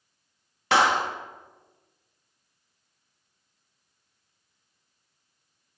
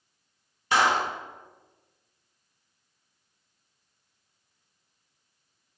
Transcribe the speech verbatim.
(no speech)